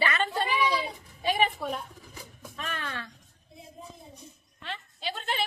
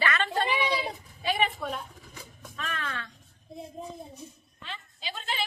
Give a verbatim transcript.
దారంతో ఎగరేసుకోవాలా ఎగురుతుంది